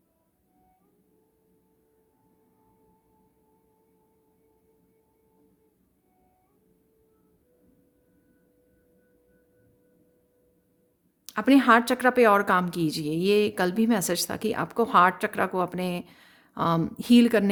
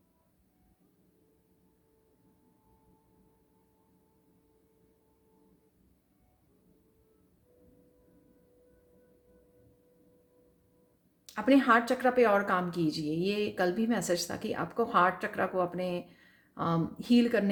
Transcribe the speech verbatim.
अपने हार्ट चक्र पे और काम कीजिए। ये कल भी मैसेज था कि आपको हार्ट चक्र को अपने हील करने